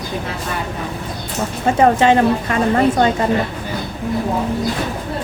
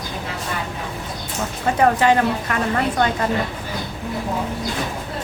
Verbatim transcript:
เขาเจ้าใจน้ำคาน้ำมันซอยกัน